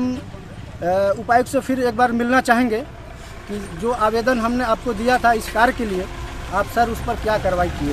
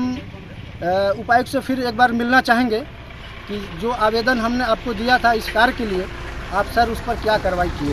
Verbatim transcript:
उपायुक्त से फिर एक बार मिलना चाहेंगे कि जो आवेदन हमने आपको दिया था इस कार्य के लिए, आप सर उस पर क्या कार्रवाई किए।